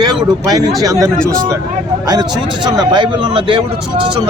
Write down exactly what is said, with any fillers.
దేవుడు పైనుంచి అందరిని చూస్తాడు. ఆయన చూచుచున్న బైబిల్ ఉన్న దేవుడు చూచుచున్న